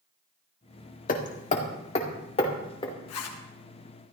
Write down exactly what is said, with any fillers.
(no speech)